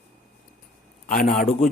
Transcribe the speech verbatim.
ఆయన అడుగు